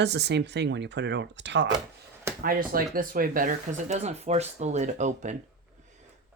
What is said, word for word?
does the same thing when you put it over the top. I just like this way better because it doesn't force the lid open.